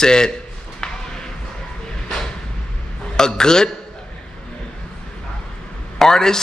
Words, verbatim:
said, a good artist